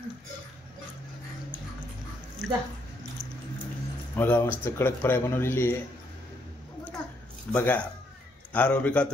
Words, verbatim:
बघा मस्त कडक फ्राय बनवलेली आहे बघा. आरोबिका